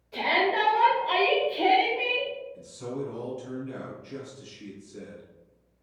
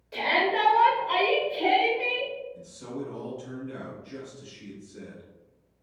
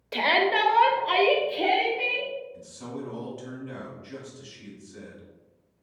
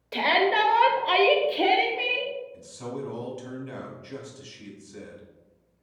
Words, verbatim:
ten dollars? Are you kidding me? And so it all turned out just as she had said.